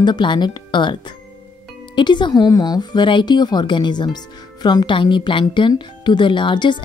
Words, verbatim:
the planet Earth. It is a home of variety of organisms, from tiny plankton to the largest